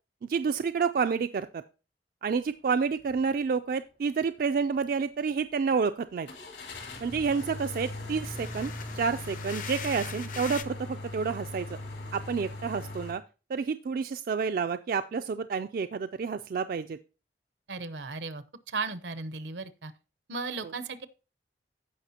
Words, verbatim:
जी दुसरीकडे कॉमेडी करतात आणि जी कॉमेडी करणारी लोकं आहेत, ती जरी प्रेझेंटमध्ये आली, तरी हे त्यांना ओळखत नाहीत. म्हणजे ह्यांचं कसं आहे तीस सेकंद, चार सेकंद जे काही असेल तेवढ्यापुरतं फक्त तेवढं हसायचं. आपण एकटा हसतो ना, तर ही थोडीशी सवय लावा, की आपल्यासोबत आणखी एखादा तरी हसला पाहिजे. अरे वाह! अरे वाह! खूप छान उदाहरण दिली बरं का. मग हो. लोकांसाठी